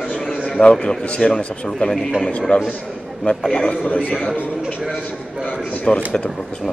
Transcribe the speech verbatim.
Dado que lo que hicieron es absolutamente inconmensurable, no hay palabras para decirlo. Con todo respeto, creo que es una